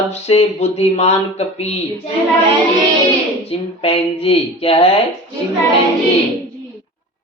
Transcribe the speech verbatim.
सबसे बुद्धिमान कपील चिंपैंजी। क्या है? चिंपैंजी।